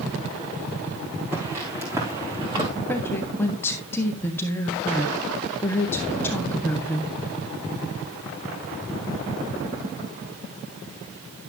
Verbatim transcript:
Frederick went deep into her heart for her to talk about him.